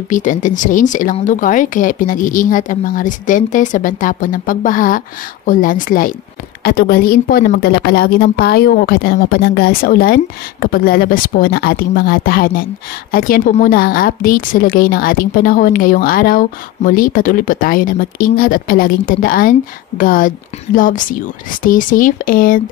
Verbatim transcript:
heavy to intense rain sa ilang lugar kaya pinag-iingat ang mga residente sa bantapon ng pagbaha o landslide. At ugaliin po na magdala palagi ng payong o kahit anumang pananggal sa ulan kapag lalabas po ng ating mga tahanan. At yan po muna ang update sa lagay ng ating panahon ngayong araw. Muli patuloy po tayo na mag-ingat at palaging tandaan, God loves you. Stay safe and